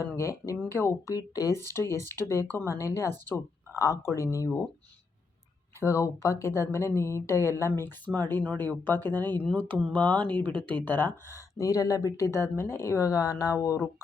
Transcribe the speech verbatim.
ನನಗೆ ನಿಮಗೆ ಉಪ್ಪಿಟ್ಟು ಎಷ್ಟು ಎಷ್ಟು ಬೇಕೋ ಮನೇಲಿ ಅಷ್ಟು ಹಾಕ್ಕೊಳ್ಳಿ ನೀವು. ಇವಾಗ ಉಪ್ಪು ಹಾಕಿದ್ದಾದಮೇಲೆ ನೀಟಾಗಿ ಎಲ್ಲ ಮಿಕ್ಸ್ ಮಾಡಿ ನೋಡಿ. ಉಪ್ಪು ಹಾಕಿದ್ರೆ ಇನ್ನೂ ತುಂಬ ನೀರು ಬಿಡುತ್ತೆ. ಈ ಥರ ನೀರೆಲ್ಲ ಬಿಟ್ಟಿದ್ದಾದಮೇಲೆ ಇವಾಗ ನಾವು ರುಬ್